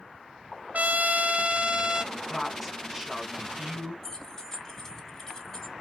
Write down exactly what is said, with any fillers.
That shall be you.